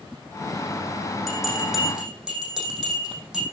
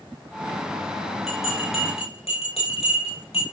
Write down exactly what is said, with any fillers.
(no speech)